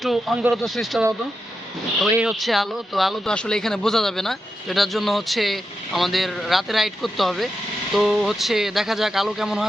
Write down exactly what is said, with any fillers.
একটু অন করো তো, সুইচটা দাও তো। তো এই হচ্ছে আলো। তো আলো তো আসলে এখানে বোঝা যাবে না, তো এটার জন্য হচ্ছে আমাদের রাতে রাইড করতে হবে। তো হচ্ছে দেখা যাক আলো কেমন হয়।